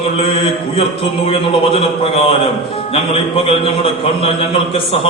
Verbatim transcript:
ഉയർത്തുന്നു എന്നുള്ള വചനപ്രകാരം ഞങ്ങൾ ഈ പകൽ ഞങ്ങളുടെ കണ്ണ് ഞങ്ങൾക്ക് സഹായം